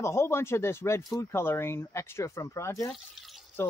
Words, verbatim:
have a whole bunch of this red food coloring extra from projects. So